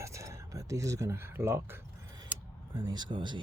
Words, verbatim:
But this is gonna lock, and it's gonna see.